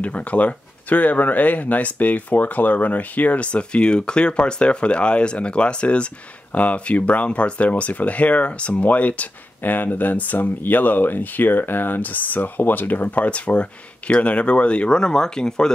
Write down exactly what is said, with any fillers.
different color. So here we have runner A, nice big four color runner here, just a few clear parts there for the eyes and the glasses, uh, a few brown parts there mostly for the hair, some white, and then some yellow in here, and just a whole bunch of different parts for here and there and everywhere. The runner marking for this